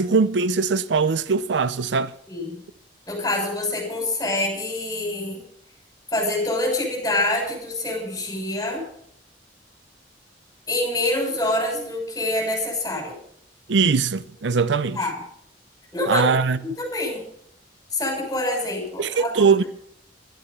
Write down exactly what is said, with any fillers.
compensa essas pausas que eu faço, sabe? Sim. No caso, você consegue fazer toda a atividade do seu dia em menos horas do que é necessário. Isso, exatamente. Ah, não, ah, também. Só que, por exemplo... Acho que todo...